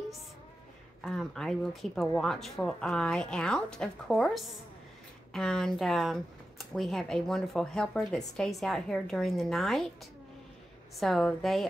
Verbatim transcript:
Um, I will keep a watchful eye out, of course. And um, we have a wonderful helper that stays out here during the night. So they